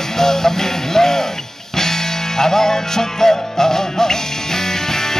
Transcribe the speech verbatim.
I mean love, I've all took up. Uh-huh.